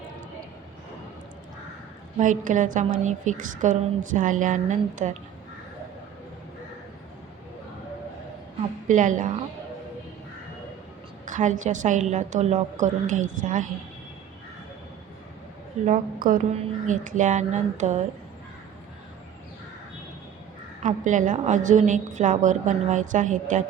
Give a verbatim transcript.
White कलरचा मणी fix करून झाल्यानंतर आपल्याला खालच्या साईडला तो लॉक करून घ्यायचा आहे. लॉक करून घेतल्यानंतर आपल्याला अजून एक फ्लावर बनवायचा आहे. त्या